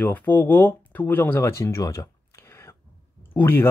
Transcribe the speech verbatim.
for고 투부정사가 진주어죠. 우리가